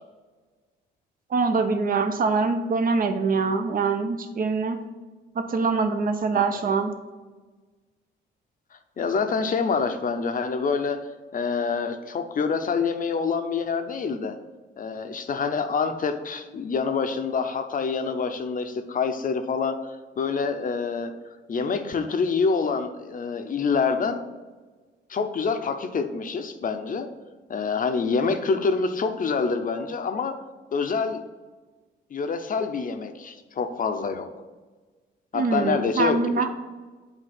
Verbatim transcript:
Onu da bilmiyorum. Sanırım denemedim ya. Yani hiçbirini hatırlamadım mesela şu an. Ya zaten şey Maraş bence hani böyle e, çok yöresel yemeği olan bir yer değil de e, işte hani Antep yanı başında, Hatay yanı başında, işte Kayseri falan böyle e, yemek kültürü iyi olan e, illerden çok güzel taklit etmişiz bence. E, hani yemek kültürümüz çok güzeldir bence ama özel yöresel bir yemek çok fazla yok. Hatta Hmm, neredeyse yok kendime gibi.